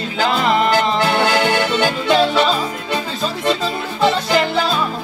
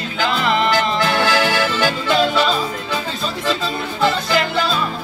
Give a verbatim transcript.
Sono numerosi i giorni si venuti con la scella.